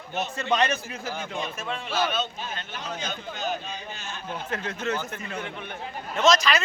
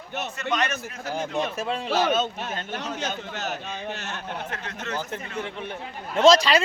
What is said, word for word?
বক্সের বাইরে স্পিড দিতে হবে বক্সের বাইরে লাগাও হ্যান্ডেল দিয়ে বক্সের ভিতরে বক্সের ভিতরে করলে নেবো ছাড়